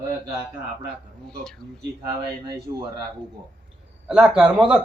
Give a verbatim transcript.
હવે કાકા આપણા ઘરનું તો પૂંજી ખાવાય નહીં, શું રાખવું કો? અલા ઘરમાં તો